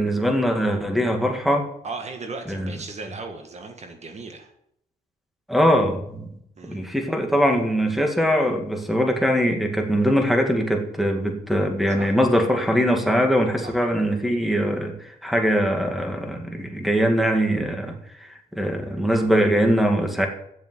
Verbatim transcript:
بالنسبة لنا ليها فرحة. اه، هي دلوقتي ما بقتش زي الاول، زمان كانت جميله. اه، مم. في فرق طبعا شاسع، بس بقول لك يعني كانت من ضمن الحاجات اللي كانت بت يعني مصدر فرحة لينا وسعادة، ونحس فعلا إن في حاجة جاية لنا يعني، آه، مناسبة جاية لنا سعيدة.